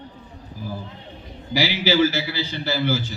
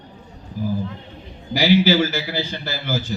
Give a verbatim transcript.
Dining table decoration టైంలో వచ్చేది.